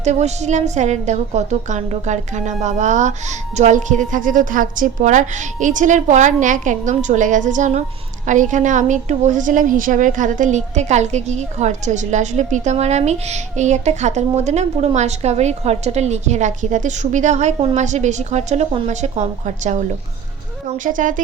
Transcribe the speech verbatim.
তো বসেছিলাম। স্যারের দেখো কত কাণ্ড কারখানা, বাবা জল খেতে থাকছে তো থাকছে, পড়ার এই ছেলের পড়ার ন্যাক একদম চলে গেছে জানো। আর এখানে আমি একটু বসেছিলাম হিসাবের খাতাতে লিখতে কালকে কী কী খরচা হয়েছিলো। আসলে প্রীতম আর আমি এই একটা খাতার মধ্যে না পুরো মাস কাবারি খরচাটা লিখে রাখি, তাতে সুবিধা হয় কোন মাসে বেশি খরচা হলো কোন মাসে কম খরচা হলো। সংসার চালাতে